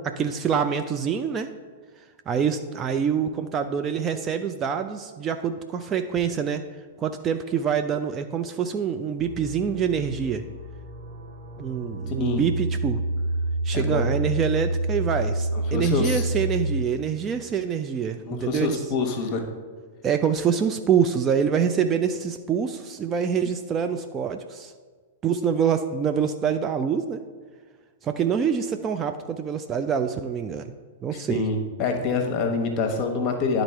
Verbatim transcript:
aqueles filamentozinhos, né? Aí, aí o computador ele recebe os dados de acordo com a frequência, né? Quanto tempo que vai dando... É como se fosse um, um bipzinho de energia. Um, um bip, tipo... Chega é a energia elétrica e vai. Energia os... sem energia, energia sem energia. Como entendeu? Os pulsos, né? É como se fossem uns pulsos. Aí ele vai recebendo esses pulsos e vai registrando os códigos. Pulso na, velo... na velocidade da luz, né? Só que ele não registra tão rápido quanto a velocidade da luz, se eu não me engano. Não sei. Sim. É que tem a, a limitação do material.